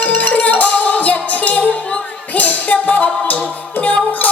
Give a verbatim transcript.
พระองค์อยากชิมผิดระบบน้อง